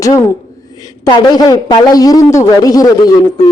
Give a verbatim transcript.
மற்றும் தடைகள் பல இருந்து வருகிறது என்